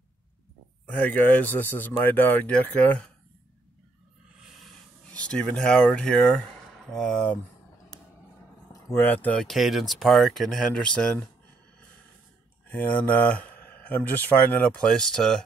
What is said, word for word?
Hey guys, this is my dog Yucca. Stephen Howard here. Um, we're at the Cadence Park in Henderson, and uh, I'm just finding a place to